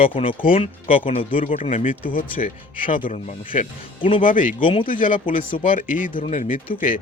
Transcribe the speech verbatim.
কখনো খুন, কখনো দুর্ঘটনায় মৃত্যু হচ্ছে সাধারণ মানুষের। কোনোভাবেই গোমতী জেলা পুলিশ সুপার এই ধরনের মৃত্যুকে